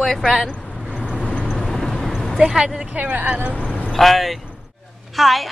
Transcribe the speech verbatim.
Boyfriend. Say hi to the camera, Adam. Hi. Hi.